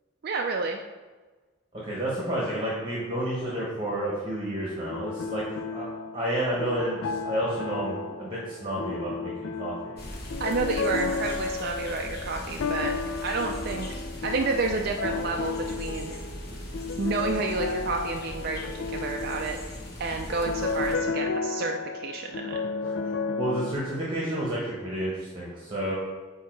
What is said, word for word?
Yeah, really. Okay, that's surprising. Like we've known each other for a few years now. It's like uh, I am. I know it's. I also know I'm a bit snobby about making coffee. I know that you are incredibly snobby about your coffee, but I don't think I think that there's a different level between knowing how you like your coffee and being very particular about it and going so far as to get a certification in it. Well, the certification was actually pretty interesting. So